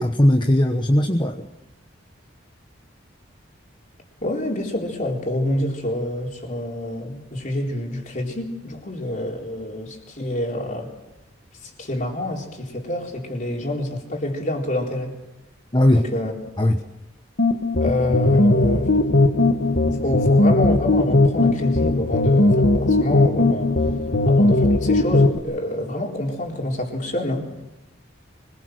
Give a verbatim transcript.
Apprendre un crédit à la consommation, par exemple. Oui, bien sûr, bien sûr. Et pour rebondir sur, euh, sur euh, le sujet du, du crédit, du coup, euh, ce qui est, euh, ce qui est marrant et ce qui fait peur, c'est que les gens ne savent pas calculer un taux d'intérêt. Ah oui, Donc, euh, ah oui. euh, faut, faut vraiment, vraiment, avant de prendre un crédit, ou avant de faire un placement, ou avant, avant de faire toutes ces choses, euh, vraiment comprendre comment ça fonctionne, hein.